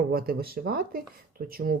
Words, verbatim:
пробувати вишивати, то чому